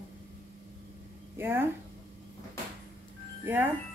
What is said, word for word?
Yeah? Yeah?